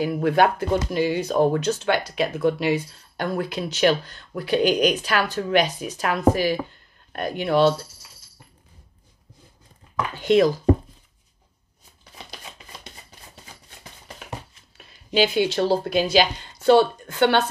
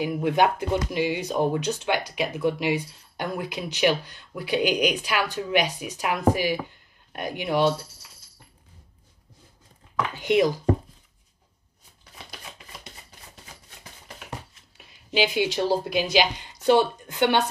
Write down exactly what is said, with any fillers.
we've had the good news, or we're just about to get the good news, and we can chill. We can. It, it's time to rest. It's time to, uh, you know, heal. Near future, love begins. Yeah. So for myself,